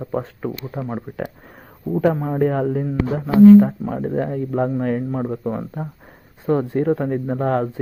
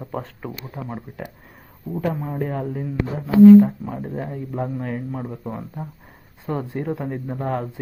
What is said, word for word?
First ಊಟ ಮಾಡಿಬಿಟ್ಟೆ. ಊಟ ಮಾಡಿ ಅಲ್ಲಿಂದ ನಾನು ಸ್ಟಾರ್ಟ್ ಮಾಡಿದೆ ಈ ಬ್ಲಾಗ್ನ ಎಂಡ್ ಮಾಡಬೇಕು ಅಂತ. So zero ತಂದಿದ್ನಲ್ಲ,